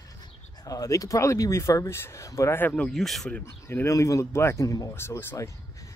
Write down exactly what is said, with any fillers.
Uh, they could probably be refurbished, but I have no use for them, and they don't even look black anymore. So it's like,